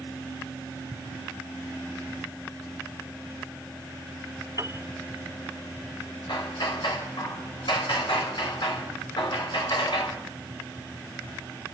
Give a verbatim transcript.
(no speech)